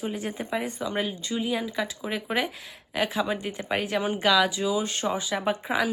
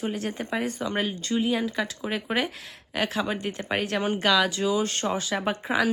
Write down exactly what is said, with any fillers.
চলে যেতে পারে। সো আমরা জুলিয়ান কাট করে করে খাবার দিতে পারি, যেমন গাজর, শসা বা ক্রাঞ্চ